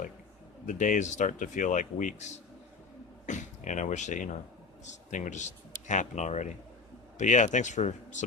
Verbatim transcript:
like the days start to feel like weeks, and I wish that, you know, this thing would just happen already. But yeah, thanks for